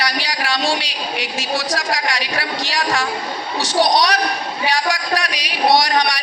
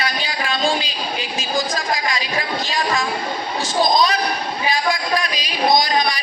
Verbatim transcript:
टांगिया ग्रामों में एक दीपोत्सव का कार्यक्रम किया था, उसको और व्यापकता दें और हमारे